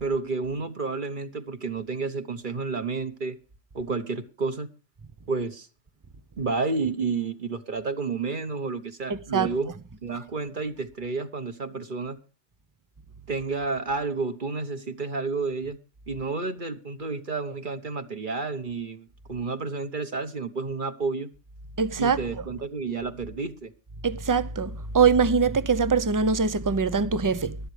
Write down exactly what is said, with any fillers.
pero que uno probablemente porque no tenga ese consejo en la mente o cualquier cosa, pues va y, y- y los trata como menos o lo que sea. Exacto. Luego te das cuenta y te estrellas cuando esa persona tenga algo, tú necesites algo de ella, y no desde el punto de vista únicamente material, ni como una persona interesada, sino pues un apoyo, y te des Exacto. cuenta que ya la perdiste. Exacto. O imagínate que esa persona, no sé, se convierta en tu jefe.